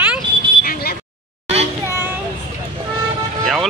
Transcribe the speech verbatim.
எவ்வளோ